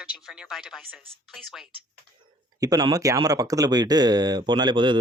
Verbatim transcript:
Searching for nearby devices. Please wait. இப்போ நம்ம camera பக்கத்தில் போயிட்டு போனாலே போதும்